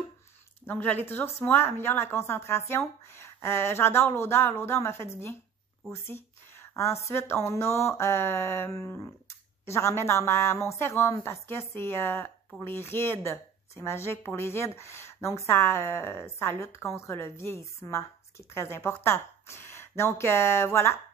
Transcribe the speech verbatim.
Donc, je l'ai toujours sur moi, améliore la concentration. Euh, J'adore l'odeur. L'odeur me fait du bien aussi. Ensuite, on a... Euh, j'en mets dans ma, mon sérum parce que c'est euh, pour les rides. C'est magique pour les rides. Donc, ça, euh, ça lutte contre le vieillissement, ce qui est très important. Donc, euh, voilà.